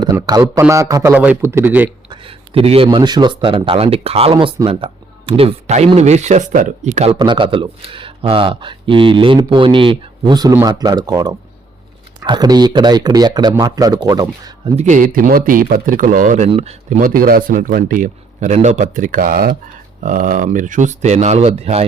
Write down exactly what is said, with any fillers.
తన కల్పనా కథల వైపు తిరిగే తిరిగే మనుషులు వస్తారంట. అలాంటి కాలం వస్తుందంట. అంటే టైంని వేస్ట్ చేస్తారు ఈ కల్పనా కథలు, ఈ లేనిపోని ఊసులు మాట్లాడుకోవడం, అక్కడ ఇక్కడ ఇక్కడ ఎక్కడ మాట్లాడుకోవడం. అందుకే తిమోతి పత్రికలో రెండు తిమోతికి రాసినటువంటి రెండవ పత్రిక మీరు చూస్తే నాలుగో అధ్యాయం